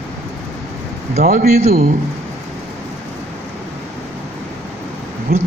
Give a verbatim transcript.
దావీదు